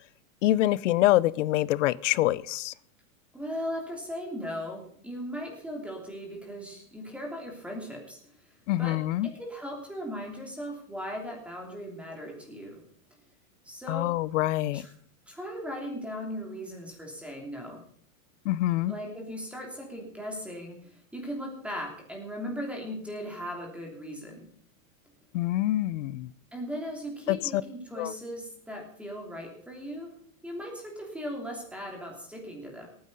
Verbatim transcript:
even if you know that you made the right choice. Well, after saying no, you might feel guilty because you care about your friendships, but it Hmm. can help to remind yourself why that boundary mattered to you. So Oh, right. tr- try writing down your reasons for saying no. Hmm. Like if you start second guessing, you can look back and remember that you did have a good reason. Mm. And then as you keep That's so making true. choices that feel right for you, you might start to feel less bad about sticking to them.